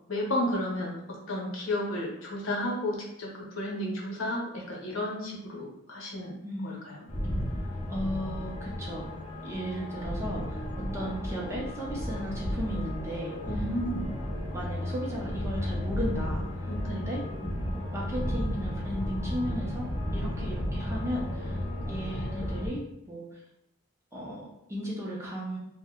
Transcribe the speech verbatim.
매번 그러면 어떤 기업을 조사하고 직접 그 브랜딩 조사하고 약간 이런 식으로 하시는 음. 걸까요? 어 그쵸. 예를 들어서 어떤 기업의 서비스나 제품이 있는데 음. 만약에 소비자가 이걸 잘 모른다. 네. 근데 마케팅이나 브랜딩 측면에서 이렇게 이렇게 하면 얘네들이 뭐 어 인지도를 강